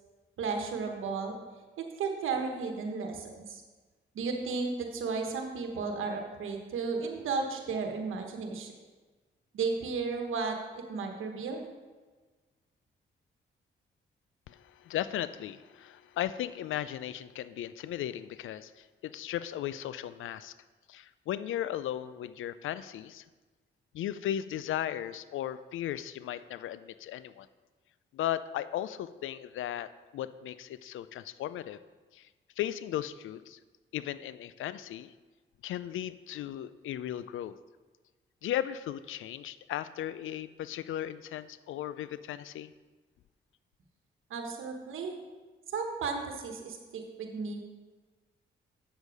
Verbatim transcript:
pleasurable, it can carry hidden lessons. Do you think that's why some people are afraid to indulge their imagination? They fear what it might reveal? Definitely. I think imagination can be intimidating because it strips away social mask. When you're alone with your fantasies, you face desires or fears you might never admit to anyone. But I also think that what makes it so transformative, facing those truths, even in a fantasy, can lead to a real growth. Do you ever feel changed after a particular intense or vivid fantasy? Absolutely. Some fantasies stick with me